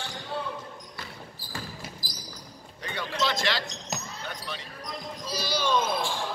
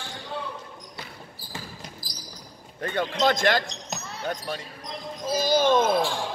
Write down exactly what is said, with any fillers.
There you go. Come on, Jack. That's money. Oh!